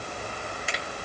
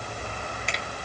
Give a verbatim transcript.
(no speech)